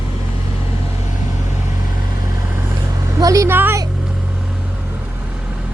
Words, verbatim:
Very nice.